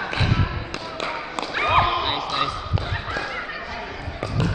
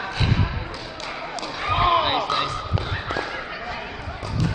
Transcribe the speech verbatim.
Nice, nice.